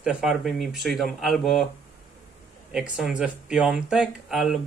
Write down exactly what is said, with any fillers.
Te farby mi przyjdą albo, jak sądzę, w piątek, albo